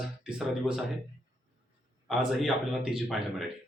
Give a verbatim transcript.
तिसरा दिवस आहे. आजही आपल्याला तेजी पाहायला मिळेल.